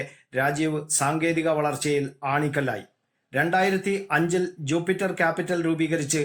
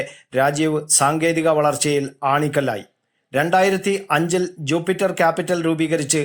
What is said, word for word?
രാജീവ് സാങ്കേതിക വളർച്ചയിൽ ആണിക്കല്ലായി. രണ്ടായിരത്തി അഞ്ചിൽ ജൂപ്പിറ്റർ ക്യാപിറ്റൽ രൂപീകരിച്ച്